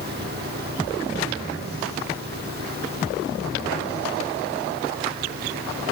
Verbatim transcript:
(no speech)